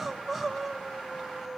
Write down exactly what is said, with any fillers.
(no speech)